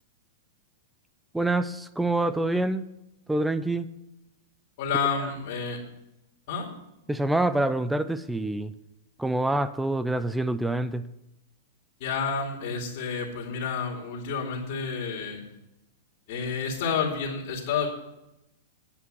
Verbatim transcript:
Buenas, ¿cómo va? ¿Todo bien? ¿Todo tranqui? Te, Hola, eh, ¿ah? te llamaba para preguntarte si cómo vas, todo, qué estás haciendo últimamente. Ya, este, pues mira, últimamente eh, he estado bien, he estado